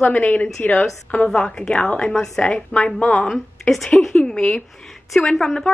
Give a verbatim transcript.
lemonade and Tito's. I'm a vodka gal, I must say. My mom is taking me to and from the park.